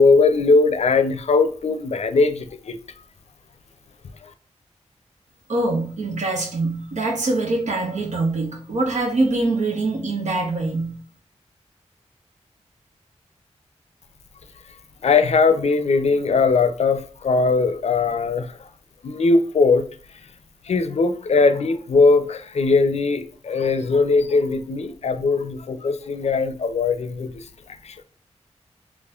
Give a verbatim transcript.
overload and how to manage it. Oh, interesting. That's a very timely topic. What have you been reading in that vein? I have been reading a lot of Carl uh, Newport. His book, uh, Deep Work, really resonated with me about the focusing and avoiding the distraction.